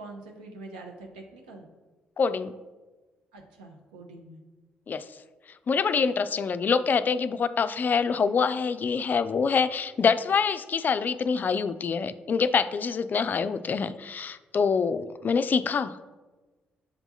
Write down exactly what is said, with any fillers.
कौन से फील्ड में जा रहे थे, टेक्निकल? कोडिंग। अच्छा, कोडिंग में। यस, मुझे बड़ी इंटरेस्टिंग लगी। लोग कहते हैं कि बहुत टफ है, हुआ है, ये है, वो है, दैट्स व्हाई इसकी सैलरी इतनी हाई होती है, इनके पैकेजेस इतने हाई होते हैं। तो मैंने सीखा,